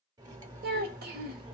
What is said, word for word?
No, I can't.